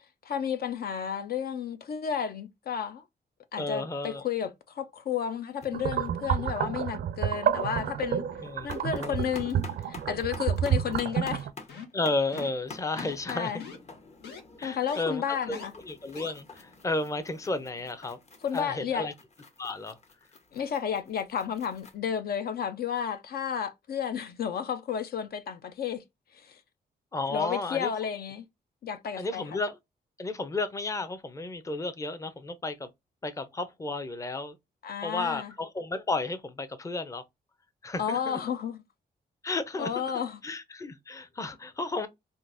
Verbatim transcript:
ถ้ามีปัญหาเรื่องเพื่อน ก็อาอะจจะฮไปคุะ ยกับครอบครัวมั้งคะ ถ้าเป็นเรื่องเพื่อนที่แบบว่าไม่หนักเกิน แต่ว่าถ้าเป็นเเรื่องเพื่อนคนหนึ่ง ออ อาจจะไปคุยกับเพื่อนอีกคนหนึ่งก็ได้ เออ ๆ ใใชช่ ่ ๆ นะคะ แล้เออ วคุณบมันก้็านน่ะคขึ้นะ? อยู่กับเรื่อง เออ หมายถึงส่วนไหนอะครับ? ถ้าคุณบ้านเอยเห็นอะาก ไรผิดดีกว่าเหรอ? ไม่ใช่ค่ะ อยาก อยากถามคำถามเดิมเลย คำถามที่ว่า ถ้าเพื่อน หรือว่าครอบครัวชวนไปต่างประเทศ อ๋อ หรือว่าไปเทอัีน่ยนี้ ว อะไรอย่างงี้ อยากไปกอัับใครคนี้ผมเลืะ? อก อันนี้ผมเลือกไม่ยาก เพราะผมไม่มีตัวเลือกเยอะนะ ผมต้องไปกับ ไปกับครอบครัวอยู่แล้ว อเพราะว่าเขา าคงไม่ปล่อยให้ผมไปกับเพื่อนหรอก อ๋อ อ๋อ เขา เขาคง